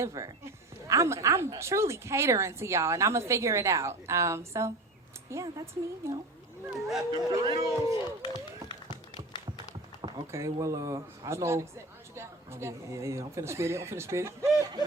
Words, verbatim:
I'm I'm truly catering to y'all, and I'm gonna figure it out. Um, so, yeah, that's me, you know. Okay, well, uh, I know. Oh, yeah, yeah, yeah, I'm finna spit it. I'm finna spit it.